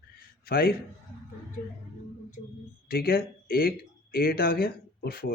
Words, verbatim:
five, ठीक है, एक एट आ गया और फोर